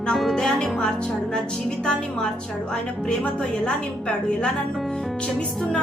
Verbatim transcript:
నా హృదయాన్ని మార్చాడు, నా జీవితాన్ని మార్చాడు. ఆయన ప్రేమతో ఎలా నింపాడు, ఎలా నన్ను క్షమిస్తున్నాడు.